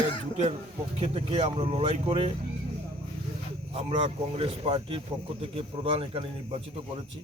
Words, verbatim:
জোটের পক্ষে থেকে আমরা লড়াই করে আমরা কংগ্রেস পার্টির পক্ষ থেকে প্রধান এখানে নির্বাচিত করেছি।